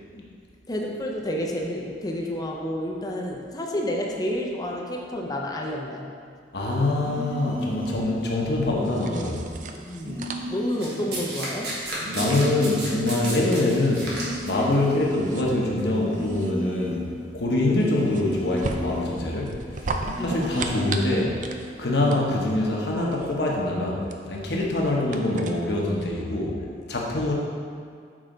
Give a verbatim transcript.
데드풀도 되게 재미, 되게 좋아하고 일단 사실 내가 제일 좋아하는 캐릭터는 나는 아이언맨. 아, 좀 정, 정통파고 사서 너는 어떤 거 좋아해? 나는 그냥 예전에는 마블 캐릭터 누가 제일 좋냐고 물어보면은 고르기 힘들 정도로 좋아했던 마블 전체를 사실 다 좋은데 그나마 그 중에서 하나 더 꼽아야 된다면 캐릭터 하나를 꼽는 건 너무 어려웠던 데이고 작품은